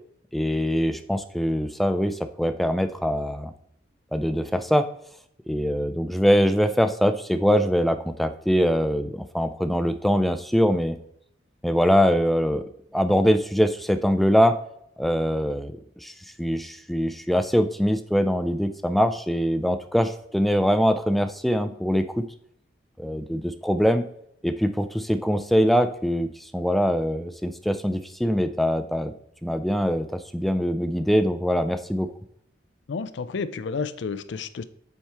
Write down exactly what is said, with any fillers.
Et je pense que ça, oui, ça pourrait permettre à bah, de de faire ça. Et heu, donc je vais je vais faire ça, tu sais quoi? Je vais la contacter, heu, enfin en prenant le temps bien sûr, mais mais voilà, heu, aborder le sujet sous cet angle-là, heu, je suis je suis je suis assez optimiste, ouais, dans l'idée que ça marche et bah, en tout cas, je tenais vraiment à te remercier, hein, pour l'écoute, heu, de de ce problème et puis pour tous ces conseils-là que qui sont voilà, heu, c'est une situation difficile mais tu as tu m'as bien, heu, tu as su bien me me guider donc voilà, merci beaucoup. Non, je t'en prie et puis voilà, je te je te je te